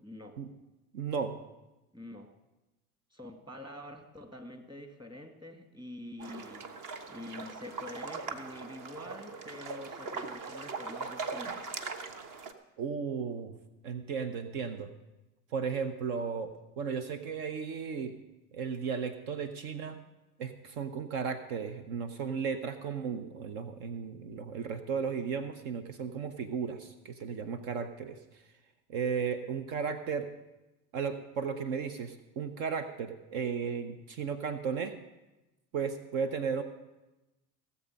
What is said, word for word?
No, No. no. Son palabras totalmente diferentes y, y se pueden escribir igual, pero se pronuncian de formas distintas. Uh, entiendo, entiendo. Por ejemplo, bueno, yo sé que ahí el dialecto de China es- son con caracteres, no son letras como en los- en los- el resto de los idiomas, sino que son como figuras, que se les llama caracteres. Eh, un carácter, a lo- por lo que me dices, un carácter en chino cantonés, pues puede tener